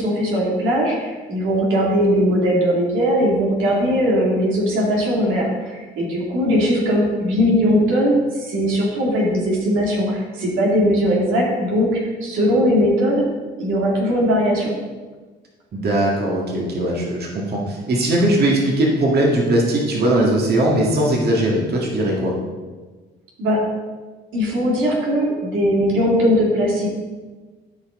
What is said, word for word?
Ils sont sur les plages, ils vont regarder les modèles de rivières, ils vont regarder euh, les observations en mer. Et du coup, les chiffres comme huit millions de tonnes, c'est surtout en fait des estimations, c'est pas des mesures exactes, donc selon les méthodes, il y aura toujours une variation. D'accord, ok, ok, ouais, je, je comprends. Et si jamais je veux expliquer le problème du plastique, tu vois, dans les océans, mais sans exagérer, toi, tu dirais quoi? Bah, il faut dire que des millions de tonnes de plastique